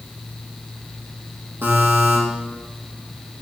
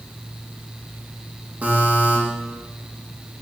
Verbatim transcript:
(no speech)